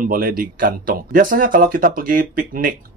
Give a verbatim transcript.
boleh digantung. Biasanya kalau kita pergi piknik